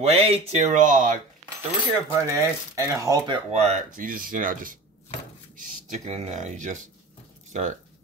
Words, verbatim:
way too long. So we're gonna put it and hope it works. You just, you know, just stick it in there. You just start